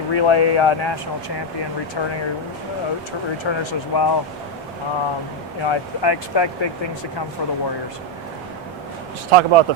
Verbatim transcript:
relay uh, national champion, returning uh, returners as well. Um, you know, I, I expect big things to come for the Warriors. Just talk about the